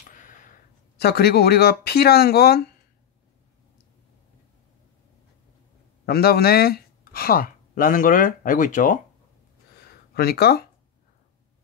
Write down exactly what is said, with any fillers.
자, 그리고 우리가 P라는 건 람다분의 하라는 거를 알고 있죠. 그러니까